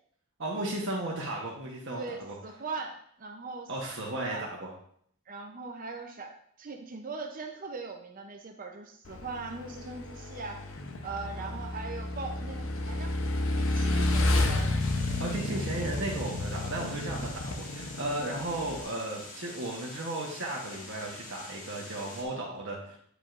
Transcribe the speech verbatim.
哦，木西森我打过，木西森我对，打过。死幻，然后哦，死死幻也打过。然后还有啥？挺挺多的，之前特别有名的那些本儿，就是死幻啊、木西生之系啊，呃，然后还有爆那个什么来着，地气前沿，哦，地气前沿那个我们打，但我对象他打过。呃，然后呃，其实我们之后下个礼拜要去打一个叫猫岛的，